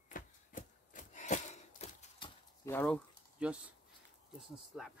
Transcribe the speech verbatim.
The arrow just doesn't slap.